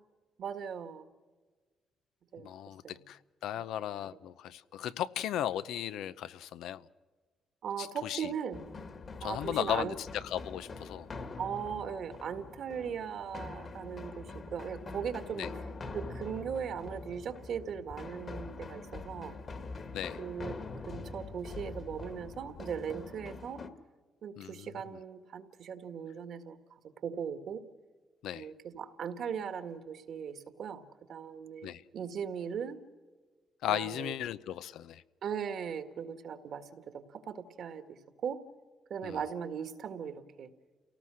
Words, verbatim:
맞아요. 맞아요. 어 그때 그랬어요. 나야가라도 가셨고 그 터키는 어디를 가셨었나요? 아 지 도시. 터키는 전 아 한 번도 안 도시는 가 봤는데 안 진짜 가 보고 싶어서. 아 예. 안탈리아라는 곳이 있고요. 예 거기가 좀 네. 그 근교에 아무래도 유적지들 많은 데가 있어서 네. 그 근처 도시에서 머물면서 이제 렌트해서 한 두 음. 시간 반, 두 시간 정도 운전해서 가서 보고 오고 뭐 네. 이렇게 해서 안탈리아라는 도시에 있었고요. 그다음에 네. 이즈미르 아 그다음에 이즈미르는 들어봤어요. 네. 예. 그리고 제가 아까 말씀드렸던 카파도키아에도 있었고 그다음에 음. 마지막에 이스탄불 이렇게